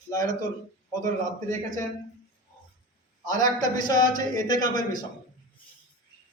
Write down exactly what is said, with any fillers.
লাইলাতুল কদর রাত্রি রেখেছেন। আর একটা বিষয় আছে এতেকাফের বিষয়।